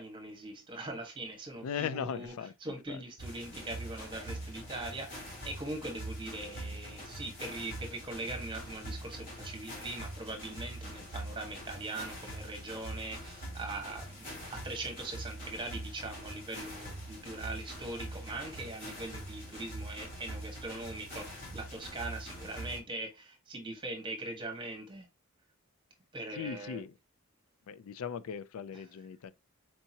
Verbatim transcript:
non esistono alla fine, sono più, eh, no, infatti, sono infatti. più gli studenti che arrivano dal resto d'Italia. E comunque devo dire, sì, per, per ricollegarmi un attimo al discorso che facevi prima, probabilmente nel panorama italiano come regione a, a trecentosessanta gradi, diciamo, a livello culturale, storico, ma anche a livello di turismo enogastronomico, la Toscana sicuramente si difende egregiamente. Per, sì, sì. Beh, diciamo che fra le regioni italiane